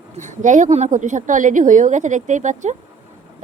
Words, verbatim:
যাই হোক, আমার কচু শাকটা অলরেডি হয়েও গেছে, দেখতেই পাচ্ছ।